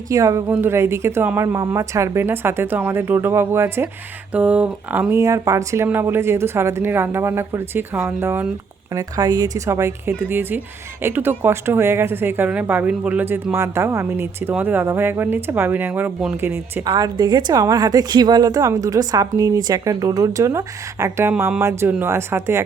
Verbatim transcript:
কি হবে বন্ধুরা, এইদিকে তো আমার মাম্মা ছাড়বে না, সাথে তো আমাদের ডোডোবাবু আছে। তো আমি আর পারছিলাম না বলে, যেহেতু সারাদিনে রান্না বান্না করেছি, খাওয়ান দাওয়ান মানে খাইয়েছি, সবাইকে খেতে দিয়েছি, একটু তো কষ্ট হয়ে গেছে। সেই কারণে বাবিন বললো যে মা দাও আমি নিচ্ছি। তোমাদের দাদাভাই একবার নিচ্ছে, বাবিন একবার বোনকে নিচ্ছে। আর দেখেছো আমার হাতে কী বলো তো, আমি দুটো সাপ নিয়ে নিচ্ছি, একটা ডোডোর জন্য, একটা মাম্মার জন্য, আর সাথে